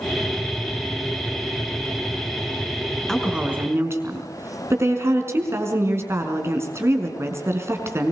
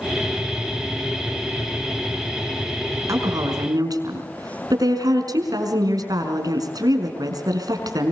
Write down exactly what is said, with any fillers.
Alcohol is unknown to them, but they have had a two thousand years battle against three liquids that affect them